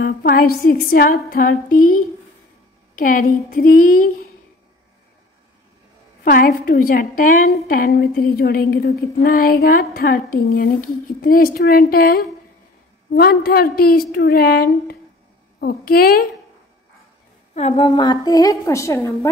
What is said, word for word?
Five six या thirty, carry three, five to या ten, ten में थ्री जोड़ेंगे तो कितना आएगा थर्टीन, यानी कि कितने स्टूडेंट हैं वन थर्टी स्टूडेंट। ओके, अब हम आते हैं क्वेश्चन नंबर